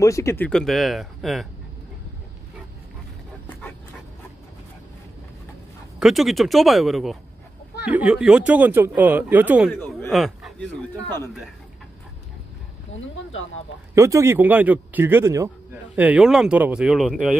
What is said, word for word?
멋있게 뛸 건데. 예. 그쪽이 좀 좁아요. 그러고 요, 요, 요쪽은 좀 어 요쪽은 어 얘는 왜 점프하는데 노는 건 줄 아나 봐. 요쪽이 공간이 좀 길거든요. 네. 예, 요로 한번 돌아보세요. 요로 내가